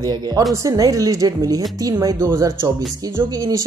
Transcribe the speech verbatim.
दिया गया और उसे नई रिलीज डेट मिली है तीन मई दो हज़ार चौबीस की, जो कि